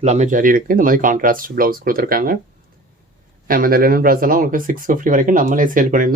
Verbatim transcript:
எல்லாமே ஜரி இருக்குது. இந்த மாதிரி கான்ட்ராஸ்ட் ப்ளவுஸ் கொடுத்துருக்காங்க. நம்ம இந்த லினன் ப்ராஸ் எல்லாம் உங்களுக்கு சிக்ஸ் ஃபிஃப்டி வரைக்கும் நம்மளே சேல் பண்ணியிருந்தோம்.